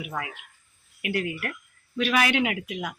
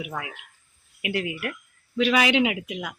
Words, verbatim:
ഗുരുവായൂർ. എൻ്റെ വീട് ഗുരുവായൂരിനടുത്തുള്ള